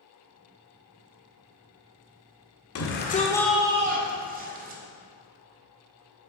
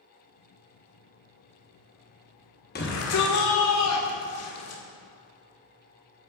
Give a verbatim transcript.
(no speech)